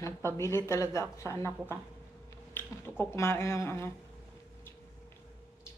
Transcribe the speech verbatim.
Nagpabili talaga ako sa anak ko ka. Gusto ko kumain ng ano.